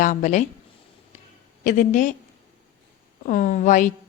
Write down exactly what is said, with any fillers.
ആമ്പല് ഇതിൻ്റെ വൈറ്റ്